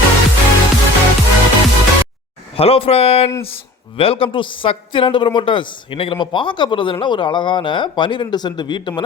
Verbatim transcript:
Hello friends, welcome to Sakthi land promoters. இன்றைக்கி நம்ம பார்க்க போகிறது என்னென்னா, ஒரு அழகான பன்னிரெண்டு சென்ட் வீட்டு மனை